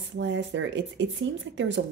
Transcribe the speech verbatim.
There, it's, it seems like there's a